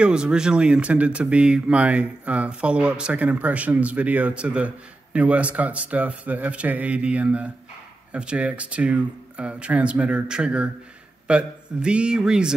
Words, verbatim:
It was originally intended to be my uh, follow-up second impressions video to the new Westcott stuff, the F J eighty and the F J X two uh, transmitter trigger. But the reason